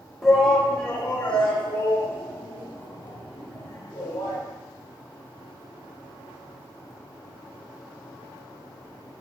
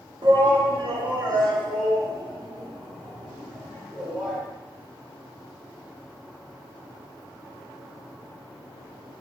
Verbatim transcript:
(no speech)